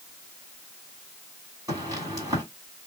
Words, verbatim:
(no speech)